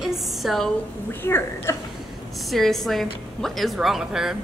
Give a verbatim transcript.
is so weird. Seriously, what is wrong with her?